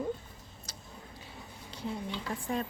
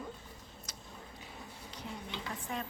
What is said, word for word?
แค่นี้ก็แซ่บ